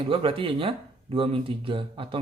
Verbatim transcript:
dua berarti Y-nya dua min tiga atau